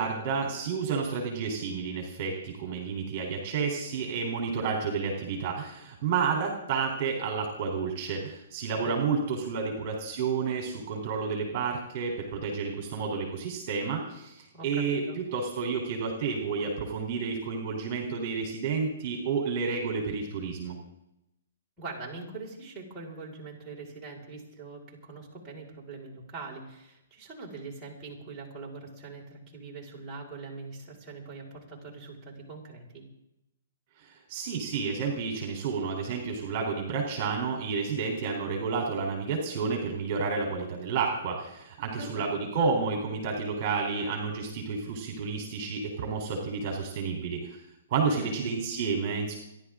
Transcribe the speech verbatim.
si usano strategie simili in effetti, come limiti agli accessi e monitoraggio delle attività, ma adattate all'acqua dolce. Si lavora molto sulla depurazione, sul controllo delle barche per proteggere in questo modo l'ecosistema. Ho E capito. piuttosto io chiedo a te, vuoi approfondire il coinvolgimento dei residenti o le regole per il turismo? Guarda, mi incuriosisce il coinvolgimento dei residenti, visto che conosco bene i problemi locali. Ci sono degli esempi in cui la collaborazione tra chi vive sul lago e le amministrazioni poi ha portato a risultati concreti? Sì, sì, esempi ce ne sono. Ad esempio sul lago di Bracciano i residenti hanno regolato la navigazione per migliorare la qualità dell'acqua. Anche sul Ah, lago di Como i comitati locali hanno gestito i flussi turistici e promosso attività sostenibili. Quando si decide insieme,